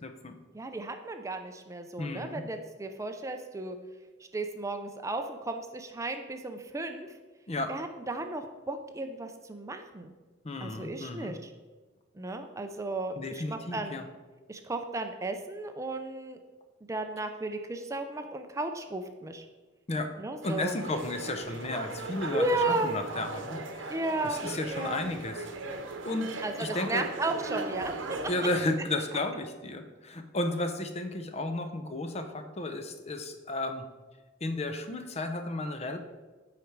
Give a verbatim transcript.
Töpfe. Ja, die hat man gar nicht mehr so, ne? Wenn du Mhm. jetzt dir vorstellst, du stehst morgens auf und kommst nicht heim bis um fünf. Wer Ja. hat 'n da noch Bock, irgendwas zu machen? Also, Mhm, ich mhm. nicht, ne? Also, ich mache Definitiv, dann ja. ich koche dann Essen und danach wird die Küche sauber gemacht und Couch ruft mich, Ja. ne, Und Essen so. kochen ist ja schon mehr, als viele Leute schaffen Ja, nach der Arbeit. Das ist ja schon ja. einiges. Und Also, ich das nervt denke auch schon, ja. ja, da das glaube ich dir. Und was ich, denke ich, auch noch 'n großer Faktor ist, ist, ähm, in der Schulzeit hatte man rel